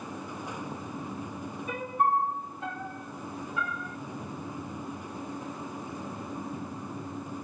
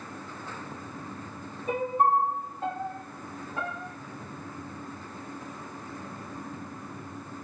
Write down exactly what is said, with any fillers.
(no speech)